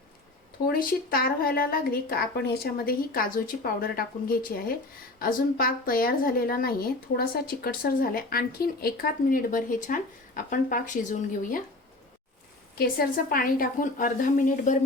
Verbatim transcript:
थोडीशी तार व्हायला लागली का आपण याच्यामध्ये ही काजूची पावडर टाकून घ्यायची आहे। अजून पाक तयार झालेला नाहीये, थोडासा चिकटसर झालाय। आणखीन एखाद मिनिटभर हे छान आपण पाक शिजवून घेऊया। केसरचं पाणी टाकून अर्धा मिनिटभर